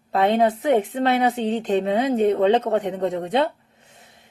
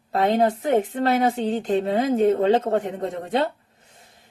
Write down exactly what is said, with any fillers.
마이너스 x 마이너스 일이 되면은 이제 원래 거가 되는 거죠. 그죠?